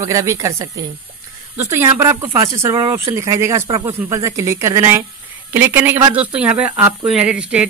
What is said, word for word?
वगैरह भी कर सकते हैं। दोस्तों यहाँ पर आपको फास्टेस्ट सर्वर ऑप्शन दिखाई देगा, इस पर आपको सिंपल सा क्लिक कर देना है। क्लिक करने के बाद दोस्तों यहाँ पे आपको यूनाइटेड स्टेट